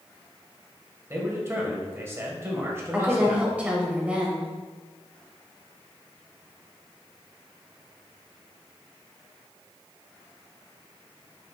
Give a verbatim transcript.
They were determined, they said, to march to Moscow. I couldn't help telling her then.